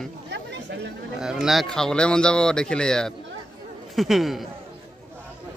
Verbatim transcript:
না খাবলৈ মন যাব দেখিলে ইয়াত